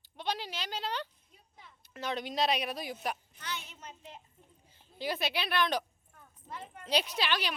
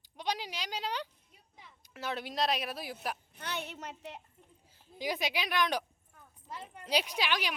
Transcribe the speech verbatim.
ಬಾಬಾ ನಿನ್ನ ನೇಮ್ ಏನವ? ನೋಡು ವಿನ್ನರ್ ಆಗಿರೋದು ಯುಕ್ತ. ಈಗ ಸೆಕೆಂಡ್ ರೌಂಡು. ನೆಕ್ಸ್ಟ್ ಯಾವ ಗೇಮ್?